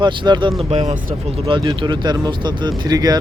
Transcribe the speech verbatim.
Parçalardan da bayağı masraf oldu. Radyatörü, termostatı, trigger.